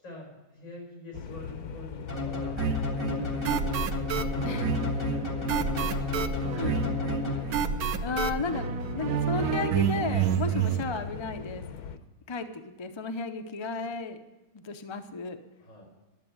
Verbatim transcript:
here we just workあーなんか、なんかその部屋着でもしもシャワー浴びないで帰ってきてその部屋着着替えるとします。